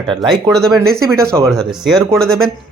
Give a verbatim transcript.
একটা লাইক করে দেবেন, রেসিপিটা সবার সাথে শেয়ার করে দেবেন।